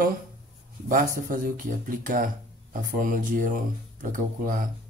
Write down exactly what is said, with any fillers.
Então, basta fazer o que? Aplicar a fórmula de Heron para calcular